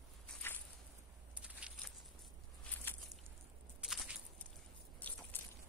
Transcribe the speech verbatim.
(no speech)